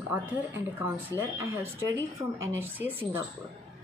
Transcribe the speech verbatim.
Author and a counselor, I have studied from N H C S Singapore.